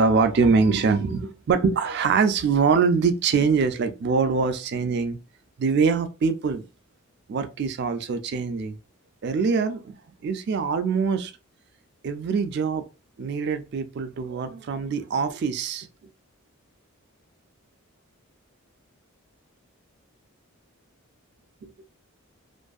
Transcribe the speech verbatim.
uh, what you mentioned. But has all the changes, like world was changing, the way of people work is also changing. Earlier, you see almost every job needed people to work from the office.